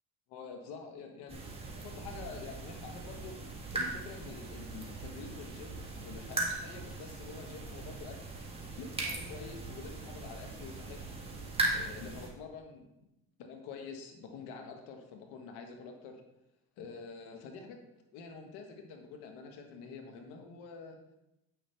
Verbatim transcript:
هو بصراحة يعني يعني تحط حاجة يعني إيه، عشان برضه الفكرة إن ال إن التمرين والgym والحاجات التانية مش بس هو gym هو برضه أكل، لازم تاكل كويس ولازم تحافظ على أكل وصحتك. آآ لمّا باتمرّن بانام كويس، باكون جعان أكتر، فباكون عايز آكل أكتر. آآ فدي حاجات يعني ممتازة جدًا بكل أمانة، شايف إن هي مهمة و